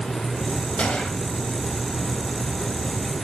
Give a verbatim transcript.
(no speech)